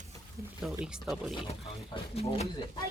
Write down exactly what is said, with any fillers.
So X W. What is it?